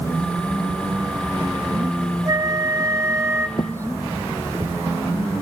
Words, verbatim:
(no speech)